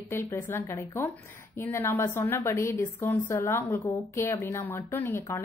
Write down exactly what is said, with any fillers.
Retail பிரைஸ்லாம் கிடைக்கும். இந்த நம்ம சொன்னபடி டிஸ்கவுண்ட்ஸ் எல்லாம் உங்களுக்கு ஓகே அப்படின்னா மட்டும் நீங்கள்